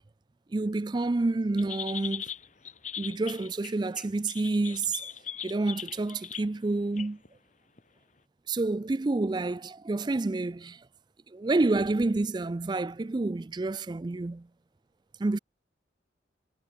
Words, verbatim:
You become numb, you withdraw from social activities, you don't want to talk to people. So people will like your friends may when you are giving this um vibe, people will withdraw from you. And